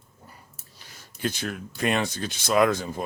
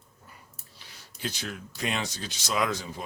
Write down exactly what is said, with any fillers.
get your pans to get your solders in place.